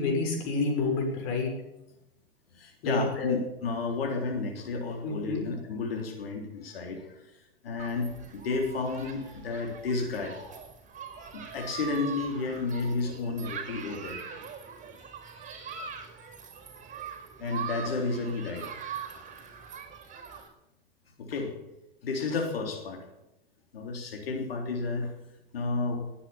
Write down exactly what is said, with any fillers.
Very scary moment, right? Yeah, then uh, what happened next day? Our colleague, an ambulance went inside, and they found that this guy accidentally he had made his own body over there, and that's the reason he died. Okay, this is the first part. Now the second part is that now